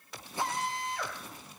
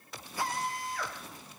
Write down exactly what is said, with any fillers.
(no speech)